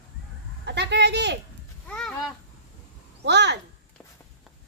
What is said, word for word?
Attacker ready? Ah. One.